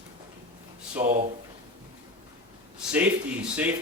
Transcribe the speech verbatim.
So, safety, safety